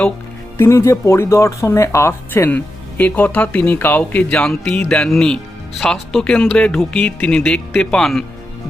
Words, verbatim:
তিনি যে পরিদর্শনে আসছেন এ কথা তিনি কাউকে জানতেই দেননি। স্বাস্থ্যকেন্দ্রে ঢুকি তিনি দেখতে পান